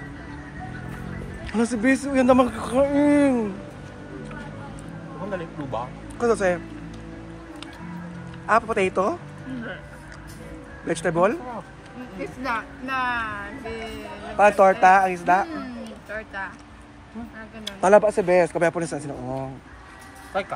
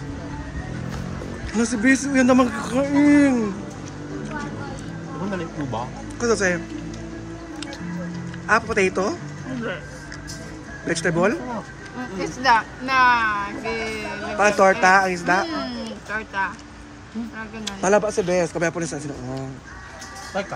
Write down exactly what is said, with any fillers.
Ano si Bisi? Yan naman kakain. Diba nalit mo ba? Kasi sa'yo. Ah, potato? Hindi. Vegetable? Mm. Isda na... Paano torta ang isda? Hmm, torta. Hmm? Pala pa si Bes, kabaya po nisa sila. Oh. Teka.